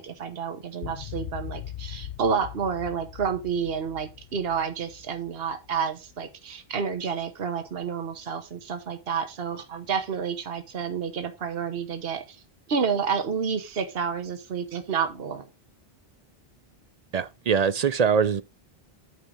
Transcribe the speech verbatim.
If I don't get enough sleep, I'm like a lot more like grumpy and like, you know, I just am not as like energetic or like my normal self and stuff like that. So I've definitely tried to make it a priority to get, you know, at least six hours of sleep, if not more. Yeah, yeah, six hours is